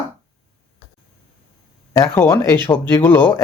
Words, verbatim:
এখন এই সবজিগুলো